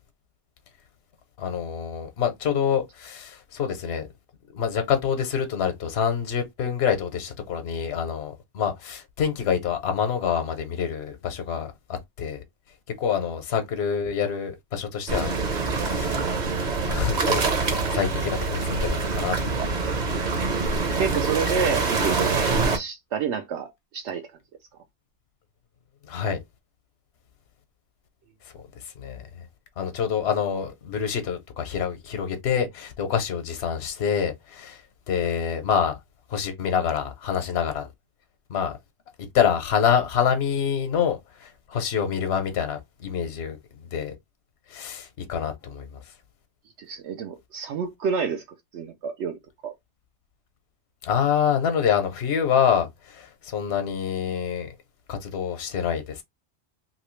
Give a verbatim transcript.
あのーまあ、ちょうど、そうですね、まあ、若干遠出するとなるとさんじゅっぷんぐらい遠出したところに、あの、まあ、天気がいいと天の川まで見れる場所があって、結構あの、サークルやる場所としては、最適なスポットかなとは結構それで、駅を走ったりなんかしたりって感じですか？はい、そうですね。あの、ちょうどあの、ブルーシートとかひら広げて、で、お菓子を持参して、で、まあ、星見ながら、話しながら、まあ、言ったら、花、花見の星を見る場みたいなイメージでいいかなと思います。いいですね。えでも、寒くないですか普通になんか夜とか。ああ、なので、あの、冬は、そんなに活動してないです。